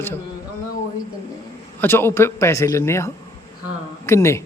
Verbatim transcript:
ਅੱਛਾ ਉਹ ਹੀ ਦਿੰਦੇ। ਅੱਛਾ ਉਹ ਪੈਸੇ ਲੈਂਦੇ ਆ? ਹਾਂ। ਕਿੰਨੇ?